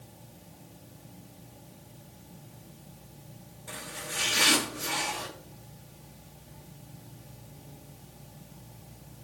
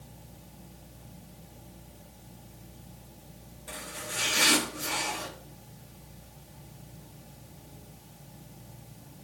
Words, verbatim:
(no speech)